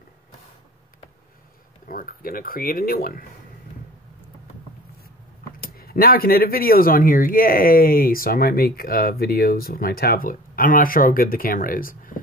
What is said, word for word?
We're going to create a new one. Now I can edit videos on here. Yay! So I might make uh, videos with my tablet. I'm not sure how good the camera is.